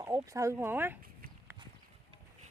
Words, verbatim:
ốp sư mà á.